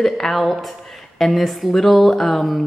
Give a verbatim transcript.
out, and this little um,